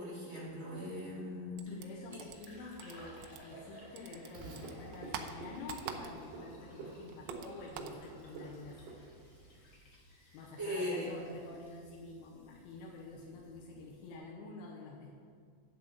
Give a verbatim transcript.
Por ejemplo, eh, y de esos estigmas que existen en el castellano, más allá de eso, el recorrido en sí mismo, me imagino, pero si no tuviese que elegir alguno de los